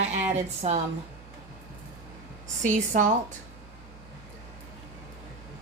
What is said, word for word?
I added some sea salt.